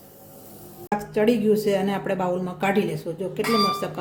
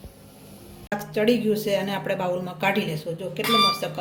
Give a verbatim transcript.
ચડી ગયું છે અને આપણે બાઉલમાં કાઢી લેશું. જો કેટલું મસ્ત